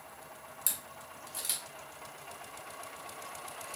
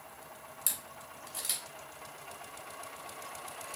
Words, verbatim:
(no speech)